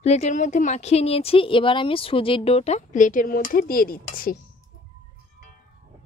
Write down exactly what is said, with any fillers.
প্লেটের মধ্যে মাখিয়ে নিয়েছি। এবার আমি সুজির ডোটা প্লেটের মধ্যে দিয়ে দিচ্ছি।